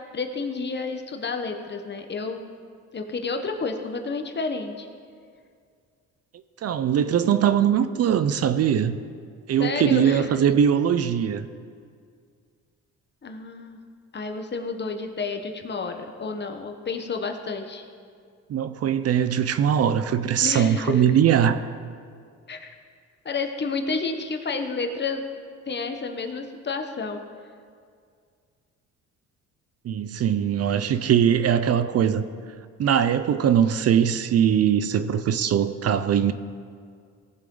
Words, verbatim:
pretendia estudar letras, né? Eu, eu queria outra coisa, completamente diferente. Então, letras não estavam no meu plano, sabia? Eu Sério? queria fazer biologia. Ah, aí você mudou de ideia de última hora, ou não? Ou pensou bastante? Não foi ideia de última hora, foi pressão familiar. Parece que muita gente que faz letras tem essa mesma situação. E sim, eu acho que é aquela coisa. Na época, não sei se ser professor estava em